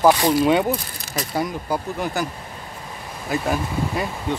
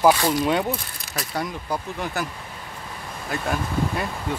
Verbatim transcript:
Papos nuevos, ahí están los papos, ¿dónde están? Ahí están, ¿eh? Los